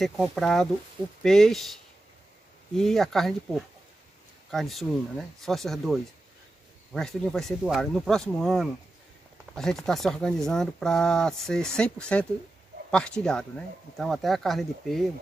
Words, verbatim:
ter comprado o peixe e a carne de porco, carne suína, né? Só esses dois. O resto vai ser doado. No próximo ano, a gente está se organizando para ser cem por cento partilhado, né? Então até a carne de peixe,